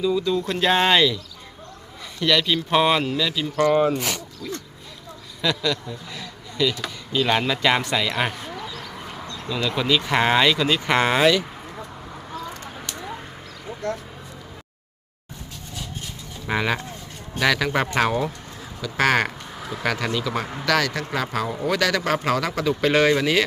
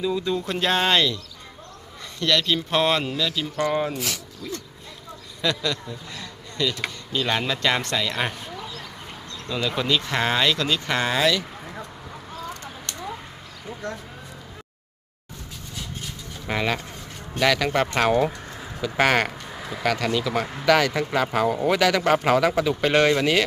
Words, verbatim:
ดูดูคุณยายยายพิมพรแม่พิมพร มีหลานมาจามใส่อ่ะน้องเลยคนนี้ขายคนนี้ขายมาละได้ทั้งปลาเผาคุณป้าคุณป้าท่านนี้ก็มาได้ทั้งปลาเผาโอ้ยได้ทั้งปลาเผาทั้งปลาดุกไปเลยวันนี้